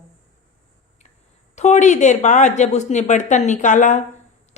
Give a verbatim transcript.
थोड़ी देर बाद जब उसने बर्तन निकाला